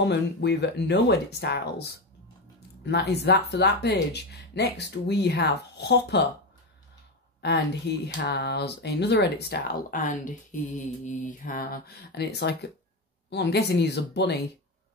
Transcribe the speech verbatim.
common with no edit styles. And that is that for that page. Next we have Hopper. And he has another edit style. And he has... And it's like... Well, I'm guessing he's a bunny.